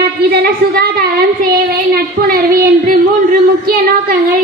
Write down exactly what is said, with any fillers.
இதர சுகாதாரம், சேவை, நட்புணர்வு என்று மூன்று முக்கிய நோக்கங்கள்